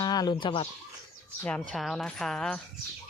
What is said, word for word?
อรุณสวัสดิ์ยามเช้านะคะ